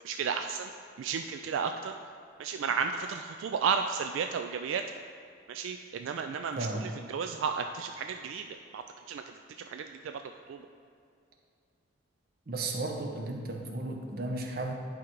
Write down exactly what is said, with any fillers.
مش كده احسن؟ مش يمكن كده اكتر؟ ماشي، ما انا عندي فتره خطوبه اعرف سلبياتها وايجابياتها، ماشي، انما انما مش كل في الجواز هكتشف حاجات جديده، ما اعتقدش انك هتكتشف حاجات جديده بعد الخطوبه. بس برضه اللي انت بتقوله ده مش حل